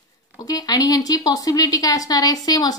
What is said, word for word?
okay, आणि ह्यांची possibility काय असणार आहे, सेम असणार